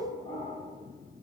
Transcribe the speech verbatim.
(no speech)